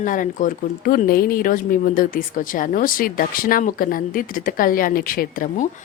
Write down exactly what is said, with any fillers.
ఉన్నారని కోరుకుంటూ నేను ఈరోజు మీ ముందుకు తీసుకొచ్చాను శ్రీ దక్షిణాముఖ నంది త్రిత కళ్యాణి క్షేత్రము.